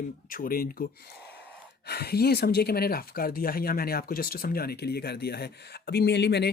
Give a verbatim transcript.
छोड़ें इनको। ये समझे कि मैंने रफ़ कर दिया है या मैंने आपको जस्ट समझाने के लिए कर दिया है। अभी मेनली मैंने